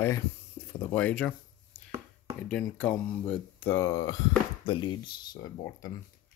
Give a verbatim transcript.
For the Voyager. It didn't come with uh, the leads, so I bought them